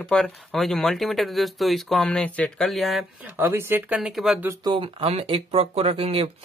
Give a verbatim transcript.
पर हमें जो मल्टीमीटर है दोस्तों इसको हमने सेट कर लिया है। अभी सेट करने के बाद दोस्तों हम एक प्रोब को रखेंगे